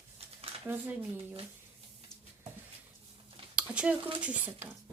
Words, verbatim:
Розумію. А чого я кручуся так?